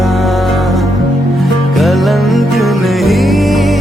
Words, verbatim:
गलत नहीं।